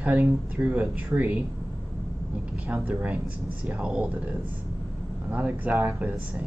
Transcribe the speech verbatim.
cutting through a tree, you can count the rings and see how old it is. They're not exactly the same.